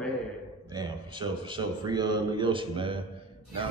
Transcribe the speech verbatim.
Damn, for sure, for sure. Free uh, Lil Yoshi, man. Now